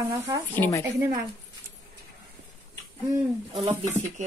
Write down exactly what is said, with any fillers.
นะคะ Ini, Mike. Eh, ini, Mike. Hmm. Olap bisik.